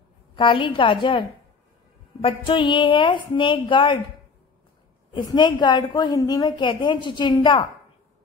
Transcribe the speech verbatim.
काली गाजर। बच्चों ये है स्नेक गार्ड। स्नेक गार्ड को हिंदी में कहते हैं चिचिंडा।